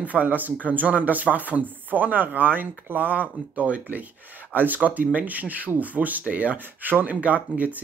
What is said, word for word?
fallen lassen können, sondern das war von vornherein klar und deutlich. Als Gott die Menschen schuf, wusste er schon im Garten Gethsemane,